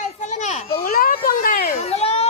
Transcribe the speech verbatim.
சொல்லுங்க. உலக பொங்கல்.